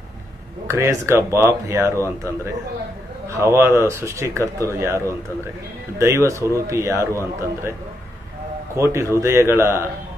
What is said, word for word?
craze ಕಾ ಬಾಪ್ ಯಾರು ಅಂತಂದ್ರೆ, ಹವಾದ ಸೃಷ್ಟಿಕರ್ತರು ಯಾರು ಅಂತಂದ್ರೆ, ದೈವ ಸ್ವರೂಪಿ ಯಾರು ಅಂತಂದ್ರೆ, ಕೋಟಿ ಹೃದಯಗಳ